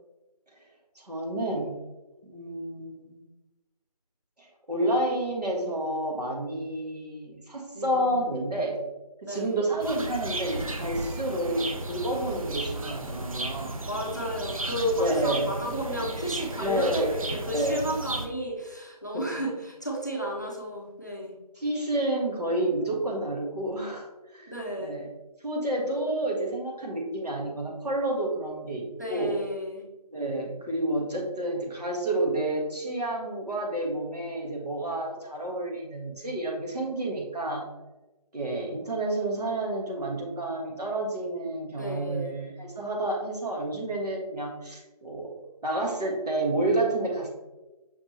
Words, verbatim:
저는 음 온라인에서 많이 샀었는데 그 네. 지금도 사긴 사는데 이제 갈수록 좀 긁어버리는 게 있더라고요. 맞아요. 그 막상 네. 받아보면 푸시 달려져 네. 있는데 그 네. 실감감이 너무 그 적지가 않아서 네. 핏은 거의 무조건 다르고 네. 네. 소재도 이제 생각한 느낌이 아니거나 컬러도 그런 게 있고 네. 네. 그리고 어쨌든 이제 갈수록 내 취향과 내 몸에 이제 뭐가 더 잘 어울리는지 이런 게 생기니까 이게 인터넷으로 사면은 좀 만족감이 떨어지는 네. 경험을 해서 하다 해서 요즘에는 그냥 뭐 나갔을 때 몰 같은 데 갔